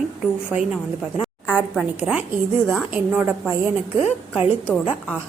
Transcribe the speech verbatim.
Two five நான் வந்து பார்த்தீங்கன்னா ஆட் பண்ணிக்கிறேன். இதுதான் என்னோட பையனுக்கு கழுத்தோட அகலம்.